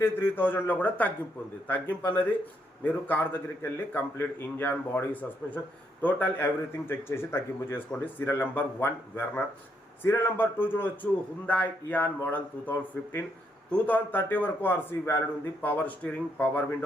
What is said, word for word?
Three థౌజండ్లో కూడా తగ్గింపు ఉంది. తగ్గింపు అన్నది మీరు కార్ దగ్గరికి వెళ్ళి complete engine, body, suspension, total everything check చేసి తగ్గింపు చేసుకోండి. Serial number one Verna. Serial number two చూడవచ్చు Hyundai Ian model two thousand fifteen two thousand thirty వరకు ఆర్సీ వ్యాలిడ్ ఉంది. Power steering, power window,